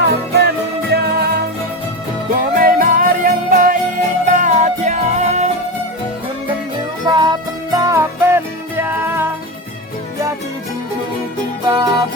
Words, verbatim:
Pendak pendiang, jatuh cincung tiba.